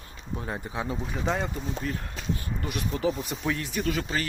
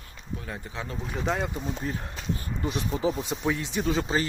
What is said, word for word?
Погляньте, гарно виглядає автомобіль. Дуже сподобався. По їзді дуже приємно.